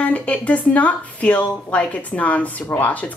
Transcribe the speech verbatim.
And it does not feel like it's non-superwash. It's